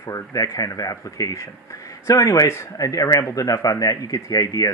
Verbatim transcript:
for that kind of application. So anyways, I, I rambled enough on that. You get the idea.